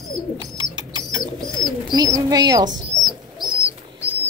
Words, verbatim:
Meet everybody else.